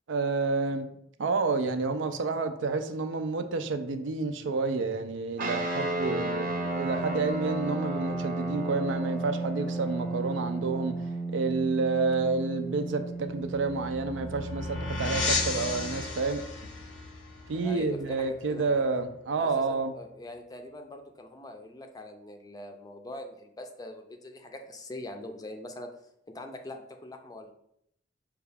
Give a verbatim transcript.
اه آه، يعني هما بصراحة تحس ان هما متشددين شوية، يعني الى حد الى حد علمي ان هما بيبقوا متشددين كويس، ما, ما ينفعش حد يكسر المكرونة عندهم. ال- البيتزا بتتاكل بطريقة معينة، ما ينفعش مثلا تحط عليها كاتشب او ناس، فاهم؟ في ايوه آه، فعلا. كده. اه اساسا اه يعني تقريبا برضو كان هم يقول لك على ان الموضوع الباستا والبيتزا دي حاجات اساسيه عندهم، زي مثلا انت عندك لا بتاكل لحمه ولا